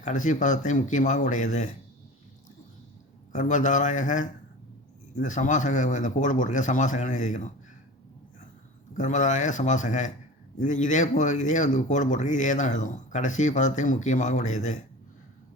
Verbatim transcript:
கடைசி பதத்தை முக்கியமாக உடையது. கர்மதாராயக இந்த சமாசக இந்த கோடு போட்டிருக்க சமாசகன்னு எழுதிக்கணும். கர்மதாராய சமாசக இது இதே இதே கோடு போட்டிருக்கு, இதே தான் எழுதும். கடைசி பதத்தை முக்கியமாக உடையது.